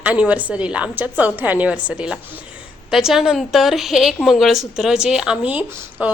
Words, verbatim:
ॲनिव्हर्सरीला, आमच्या चौथ्या ॲनिव्हर्सरीला. त्याच्यानंतर हे एक मंगळसूत्र जे आम्ही